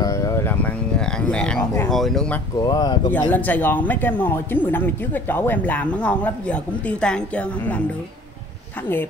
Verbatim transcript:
Trời ơi, làm ăn ăn này ăn mồ hôi nước mắt của bây giờ nhân. Lên Sài Gòn mấy cái hồi chín mười năm trước cái chỗ của em làm nó ngon lắm, bây giờ cũng tiêu tan hết trơn, không ừ. làm được, thất nghiệp.